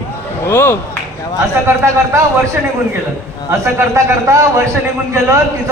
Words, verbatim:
हो. असं करता करता वर्ष निघून गेलं असं करता करता वर्ष निघून गेलं.